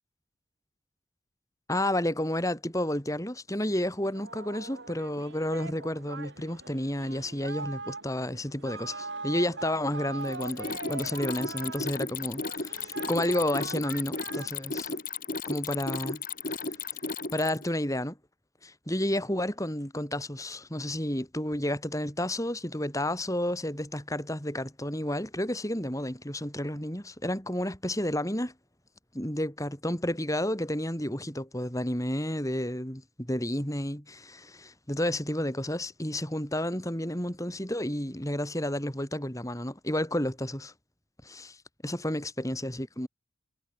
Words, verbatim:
Ah, vale, como era tipo voltearlos. Yo no llegué a jugar nunca con esos, pero, pero los recuerdo. Mis primos tenían y así a ellos les gustaba ese tipo de cosas. Y yo ya estaba más grande cuando, cuando salieron esos, entonces era como, como algo ajeno a mí, ¿no? Entonces, como para, para darte una idea, ¿no? Yo llegué a jugar con, con tazos. No sé si tú llegaste a tener tazos, yo tuve tazos, eh, de estas cartas de cartón igual. Creo que siguen de moda incluso entre los niños. Eran como una especie de láminas de cartón prepicado que tenían dibujitos pues, de anime, de, de Disney, de todo ese tipo de cosas. Y se juntaban también en montoncito y la gracia era darles vuelta con la mano, ¿no? Igual con los tazos. Esa fue mi experiencia así como...